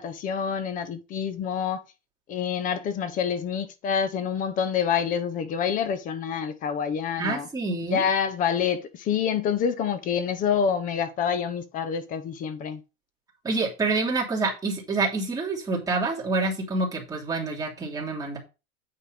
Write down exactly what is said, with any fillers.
natación, en atletismo, en artes marciales mixtas, en un montón de bailes, o sea, que baile regional, Ah, hawaiano, sí. jazz, ballet. Sí, entonces como que en eso me gastaba yo mis tardes casi siempre. Oye, pero dime una cosa, ¿y, si- o sea, ¿y si lo disfrutabas o era así como que, pues bueno, ya que ya me mandaron?